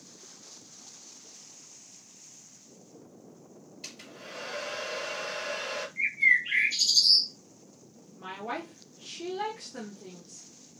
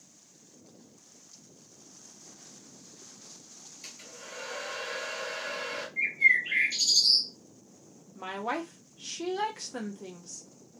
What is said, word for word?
My wife, she likes them things.